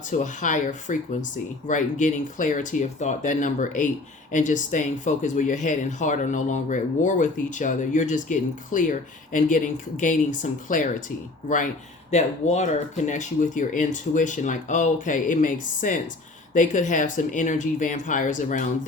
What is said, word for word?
to a higher frequency, right? And getting clarity of thought, that number eight, and just staying focused where your head and heart are no longer at war with each other. You're just getting clear and getting gaining some clarity, right? That water connects you with your intuition, like, oh, okay, it makes sense. They could have some energy vampires around